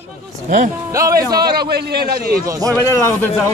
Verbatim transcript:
Eh? Dove sono quelli della Digos? Vuoi vedere la